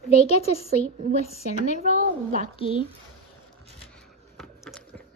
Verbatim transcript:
They get to sleep with Cinnamon Roll. Lucky.